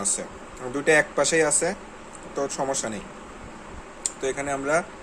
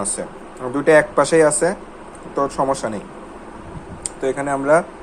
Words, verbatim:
আছে, দুটো এক পাশেই আছে, তো সমস্যা নেই। তো এখানে আমরা